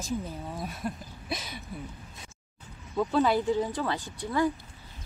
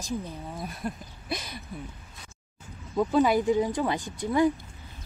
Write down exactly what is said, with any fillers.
아쉽네요. 못 본 아이들은 좀 아쉽지만